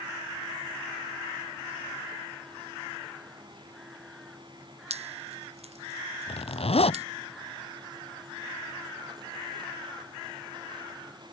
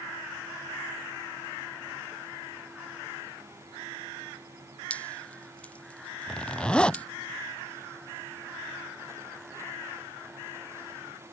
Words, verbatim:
(no speech)